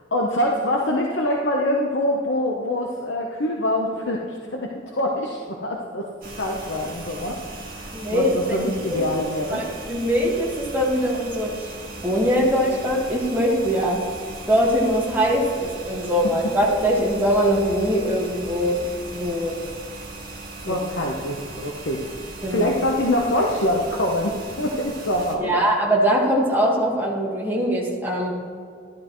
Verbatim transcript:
Und sonst warst du nicht vielleicht mal irgendwo, wo, wo es äh, kühl war und du vielleicht dann enttäuscht warst, dass es kalt war und so, ne? Nee, das ist nicht egal. Für mich ist es dann wiederum so, ich wohne ja in Deutschland, ich möchte ja dorthin, wo es heiß ist im Sommer. Ich war vielleicht im Sommer noch nie irgendwo, wo so kalt ist, okay. Vielleicht darf ich nach Deutschland kommen im Sommer. Ja, aber da kommt es auch drauf an, wo du hingehst. Ähm,